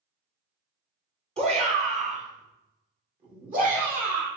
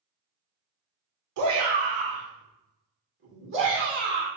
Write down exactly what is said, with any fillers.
Booyah! Booyah!